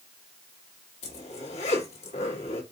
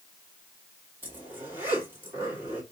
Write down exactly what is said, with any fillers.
(no speech)